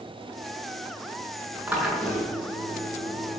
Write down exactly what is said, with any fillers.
(no speech)